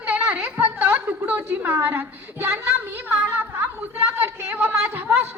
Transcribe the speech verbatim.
देणारे संत तुकडोजी महाराज यांना मी मानाचा मुद्रा करते व माझ्या भाषणात